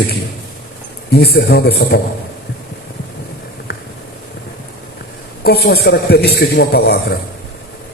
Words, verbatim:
Aqui, encerrando essa palavra. Quais são as características de uma palavra?